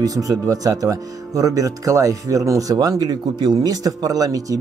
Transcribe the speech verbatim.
тысяча восемьсот двадцатого Роберт Клайв вернулся в Англию и купил место в парламенте